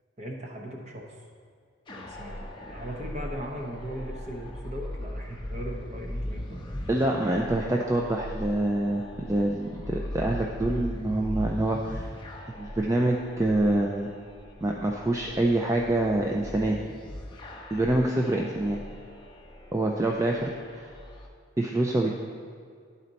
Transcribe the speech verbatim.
فهمت حبيته كشخص. بس على طول بعد ما عمل موضوع اللبس اللي لبسه دوت، لا غيروا الرأي مية وتمانين درجة. لا، ما انت محتاج توضح ل... ل... ل- لأهلك دول ان هم ان هو البرنامج آه، ما ما فيهوش اي حاجة انسانية. البرنامج صفر انسانية. هو في الاول وفي الاخر دي فلوس، هو